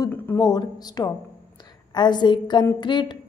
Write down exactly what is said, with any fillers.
more stop. As a concrete